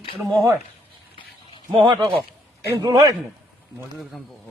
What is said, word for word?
এইটো মহ হয় মহ হয় তই ক এইখিনি জোল হয় এইখিনি